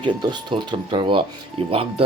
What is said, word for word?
ఎంతో స్తోత్రం ప్రభువా. ఈ వాగ్దానం